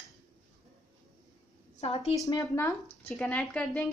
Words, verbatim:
साथ ही इसमें अपना चिकन ऐड कर देंगे।